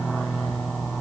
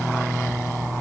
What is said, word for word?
(no speech)